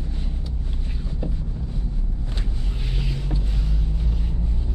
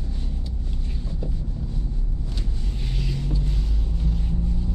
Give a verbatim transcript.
(no speech)